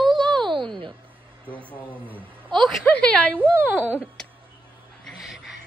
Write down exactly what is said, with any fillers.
alone. Don't follow me. Okay, I won't.